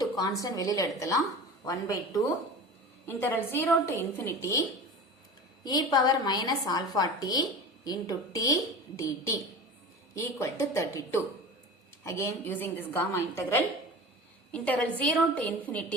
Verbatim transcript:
Constant வெளியில எடுத்தலாம். one by two interval zero to infinity e power minus alpha t into t dt equal to thirty-two. Again using this gamma integral, interval zero to infinity